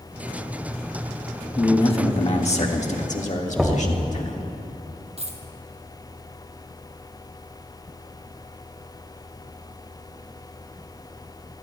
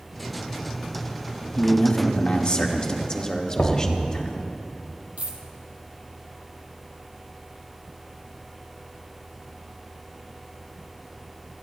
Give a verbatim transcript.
knew nothing of the man's circumstances or of his position in town.